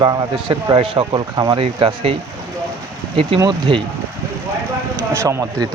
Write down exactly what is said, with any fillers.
বাংলাদেশের প্রায় সকল খামারের কাছেই ইতিমধ্যেই সমাদৃত